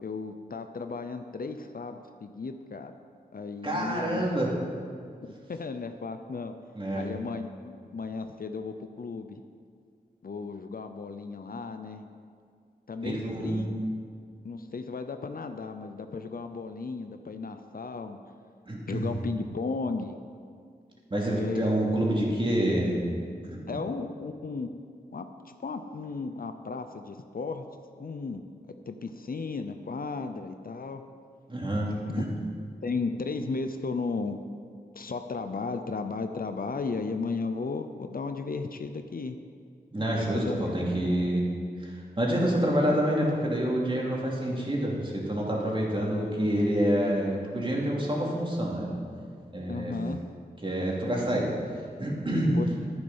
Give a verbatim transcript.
Eu tava trabalhando três sábados seguidos, cara. Aí Caramba! não é fácil, não. Aí É. amanhã, amanhã cedo eu vou pro clube. Vou jogar uma bolinha lá, né? Também não sei, Eu, não sei se vai dar pra nadar, mas dá pra jogar uma bolinha, dá pra ir na sauna, jogar um ping-pong. mas é É, um clube de quê? é um, um- uma, tipo uma, um- uma praça de esportes, um, aí tem piscina, quadra e tal. Aham. Tem três meses que eu não só trabalho, trabalho, trabalho, e aí amanhã eu vou, vou dar uma divertida aqui. Não, justo, pô, tem que. Não adianta só trabalhar também, né? Porque daí o dinheiro não faz sentido se tu não tá aproveitando o que ele é. Porque o dinheiro tem só uma função, né? É, Aham, que é tu gastar ele. pois